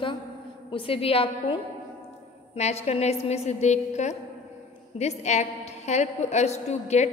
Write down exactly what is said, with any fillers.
का, उसे भी आपको मैच करना है इसमें से देखकर। This act help us to get